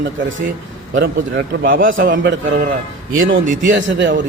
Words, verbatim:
ಕರೆಸಿ ಪರಮಪೂಜ್ಯ ಡಾಕ್ಟರ್ ಬಾಬಾ ಸಾಹೇಬ್ ಅಂಬೇಡ್ಕರ್ ಅವರ ಏನೋ ಒಂದು ಇತಿಹಾಸ ಇದೆ, ಅವರು